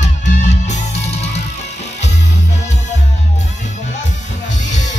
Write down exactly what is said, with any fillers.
(no speech)